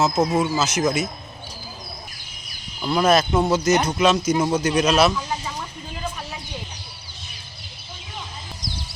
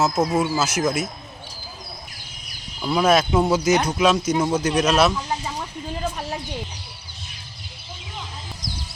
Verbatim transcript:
মহাপ্রভুর মাসি বাড়ি। আমরা এক নম্বর দিয়ে ঢুকলাম, তিন নম্বর দিয়ে বেরালাম।